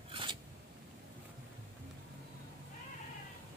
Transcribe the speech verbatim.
(no speech)